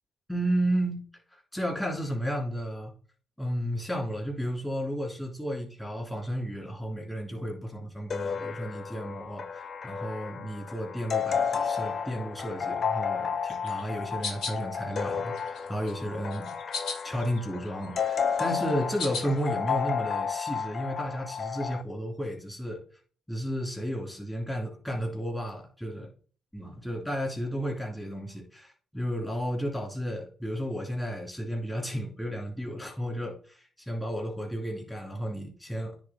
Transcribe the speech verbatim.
嗯，这要看是什么样的嗯项目了。就比如说，如果是做一条仿生鱼，然后每个人就会有不同的分工了。比如说你建模，然后你做电路板是电路设计，然后然后有些人要挑选材料，然后有些人敲定组装。但是这个分工也没有那么的细致，因为大家其实这些活都会，只是只是谁有时间干干得多罢了。就是嗯，就是大家其实都会干这些东西。就然后就导致，比如说我现在时间比较紧，我有两个 due，然后我就先把我的活丢给你干，然后你先